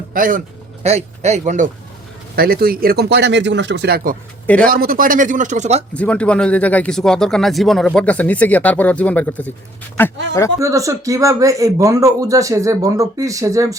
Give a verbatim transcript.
এই হন এই এই বন্ড তাইলে তুই এরকম কয়টা মেয়ের জীবন নষ্ট করছিস রাখো এর মতন কয়টা মেয়ের জীবন নষ্ট করছিস জীবন টিবন ওই জায়গায় কিছু করা দরকার না জীবন ওর বট গাছের নিচে গিয়া তারপর ওর জীবন বের করতেছি প্রিয় দর্শক কিভাবে এই বন্ড উজা সেজে বন্ড পীর সেজে